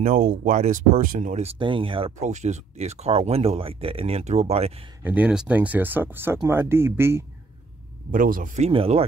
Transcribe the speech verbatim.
know why this person or this thing had approached this, his car window like that, and then threw about it. And then this thing said, suck, suck my D, B. But it was a female. It looked like